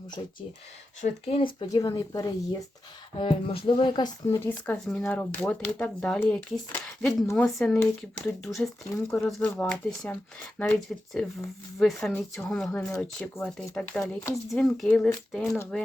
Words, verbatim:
в житті. Швидкий, несподіваний переїзд, можливо, якась різка зміна роботи і так далі. Якісь відносини, які будуть дуже стрімко розвиватися. Навіть від, ви самі цього могли не очікувати і так далі. Якісь дзвінки, листи, новини.